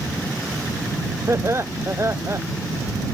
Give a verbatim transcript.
(no speech)